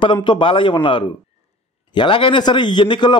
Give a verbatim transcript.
దృక్పథంతో బాలయ్య ఉన్నారు. ఎలాగైనా సరే ఈ ఎన్నికల్లో